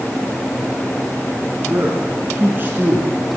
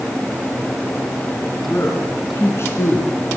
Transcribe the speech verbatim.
Here, keep still.